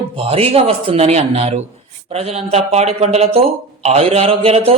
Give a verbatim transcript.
భారీగా వస్తుందని అన్నారు. ప్రజలంతా పాడి పంటలతో ఆయురారోగ్యాలతో